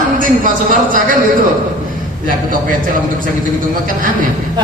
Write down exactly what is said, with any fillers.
Penting Pak Sumarta kan gitu. Ya ketua P C lah untuk bisa gitu-gitu kan aneh.